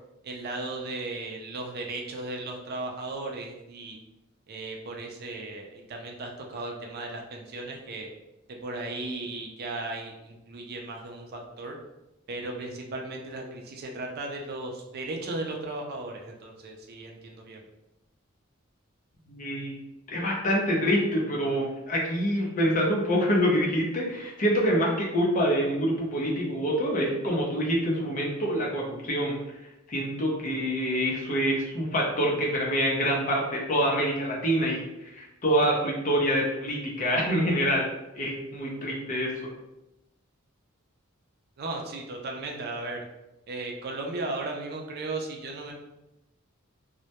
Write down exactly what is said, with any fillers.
el lado de los derechos de los trabajadores y eh, por ese, y también te has tocado el tema de las pensiones, que de por ahí ya incluye más de un factor, pero principalmente la crisis se trata de los derechos de los trabajadores, entonces sí entiendo bien. Y es bastante triste, pero aquí pensando un poco en lo que dijiste, siento que más que culpa de un grupo político u otro, es como tú dijiste en su momento, la corrupción. Siento que eso es un factor que permea en gran parte toda América Latina y toda su historia de política en general. Es muy triste eso. No, sí, totalmente. A ver, eh, Colombia ahora mismo creo, si yo no me